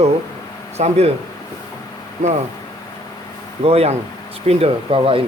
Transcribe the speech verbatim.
sambil menggoyang spindle bawah ini.